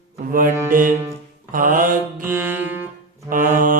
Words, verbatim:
ਵੱਡ ਭਾਗੀ